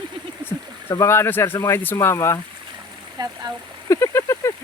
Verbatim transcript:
Sa, sa baka ano sir, sa mga hindi sumama. Shout out.